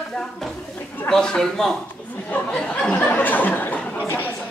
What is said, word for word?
Pas seulement.